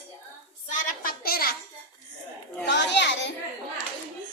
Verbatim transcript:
Sarap papera. Gloria.